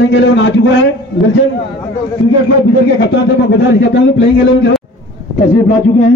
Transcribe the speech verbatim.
Playing आ चुका है cricket club Bidar के कप्तान से मैं गुजारिश करता हूँ प्लेइंग एलेवन तस्वीर ला चुके हैं।